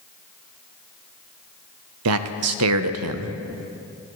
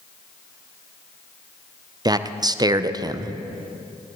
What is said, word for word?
Jack stared at him.